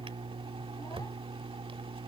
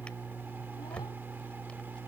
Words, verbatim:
(no speech)